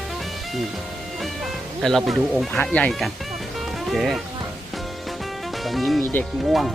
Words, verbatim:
นี่แต่เราไปดูองค์พระใหญ่กันโอเคตอนนี้มีเด็กง่วง